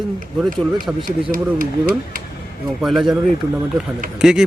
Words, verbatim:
ধরে চলবে ছাব্বিশে ডিসেম্বরের উদ্বোধন এবং পয়লা জানুয়ারি এই টুর্নামেন্টের ফাইনাল। কে কি